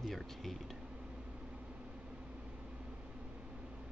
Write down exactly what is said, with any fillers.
the arcade.